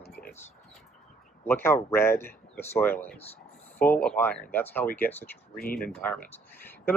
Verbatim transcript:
is. Look how red the soil is, full of iron. That's how we get such green environments. Then